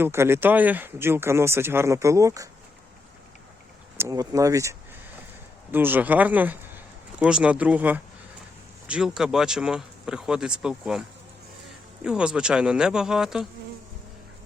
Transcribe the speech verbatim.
Бджілка літає, бджілка носить гарно пилок. От навіть дуже гарно. Кожна друга бджілка, бачимо, приходить з пилком. Його, звичайно, небагато.